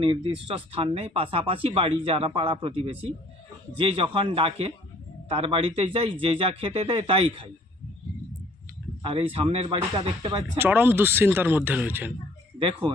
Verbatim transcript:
নির্দিষ্ট স্থান নেই, পাশাপাশি বাড়ি যারা পাড়া প্রতিবেশী যে যখন ডাকে তার বাড়িতে যাই, যে যা খেতে দেয় তাই খাই। আর এই সামনের বাড়িটা দেখতে পাচ্ছেন, চরম দুশ্চিন্তার মধ্যে রয়েছেন। দেখুন